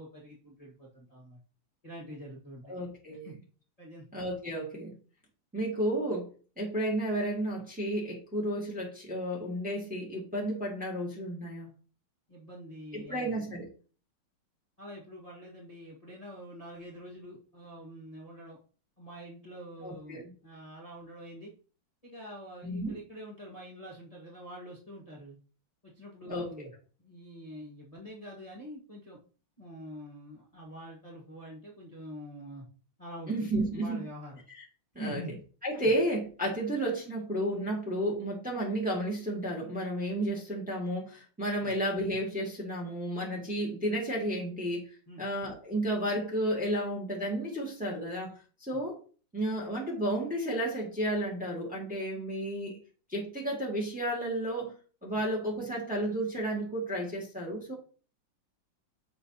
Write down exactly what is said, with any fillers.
పరిగెత్తుకుంటూ వెళ్ళిపోతుంటాం అన్నమాట. ఇలాంటివి జరుగుతూ ఉంటాయి. ఓకే. కొంచెం ఓకే. ఓకే. మీకు ఎప్పుడైనా ఎవరైనా వచ్చి ఎక్కువ రోజులొచ్చి ఆహ్, ఉండేసి ఇబ్బంది పడిన రోజులున్నాయా? ఇబ్బంది ఎప్పుడైనా సరే. అలా ఎప్పుడు పడలేదండి. ఎప్పుడైనా ఓ నాలుగు, ఐదు రోజులు ఆహ్, హ్మ్. ఉండడం. మా ఇంట్లో ఓకే. ఆహ్, అలా ఉండడం అయింది. ఇక హుహు. ఇక్కడ ఇక్కడే ఉంటారు. మా ఇన్‌లాస్ ఉంటారు కదా! వాళ్ళొస్తూ ఉంటారు. వచ్చినప్పుడు ఓకే. ఈ ఇబ్బందేం కాదు గానీ, కొంచెం హ్మ్. ఆహ్, వాళ్ళ తరఫు అంటే కొంచెం అలా ఉంటుంది. వాళ్ళ వ్యవహారం. ఓకే. అయితే అతిథులొచ్చినప్పుడు, ఉన్నప్పుడు మొత్తం అన్నీ గమనిస్తుంటారు. మనం ఏం జేస్తుంటాము, మనం ఆ! ఎలా బిహేవ్ చేస్తున్నాము, మన జీ దినచర్య ఏంటి, హ్మ్. ఆహ్, ఇంకా వర్క్ ఎలా ఉంటది అన్నీ చూస్తారు గదా! సో, హ్మ్. ఆహ్, అంటే బౌండరీస్ ఎలా సెట్ జేయాలంటారు? అంటే మీ వ్యక్తిగత విషయాలల్లో హ్మ్. వాళ్ళు ఒక్కొక్కసారి తలదూర్చడానికి కూడా ట్రై చేస్తారు. సో